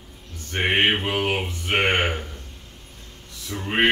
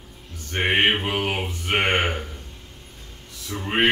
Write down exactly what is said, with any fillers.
The evil of the three